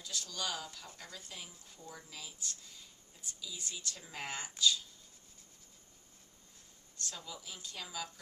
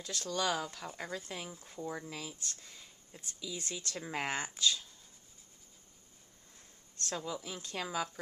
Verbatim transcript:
I just love how everything coordinates. It's easy to match. So we'll ink him up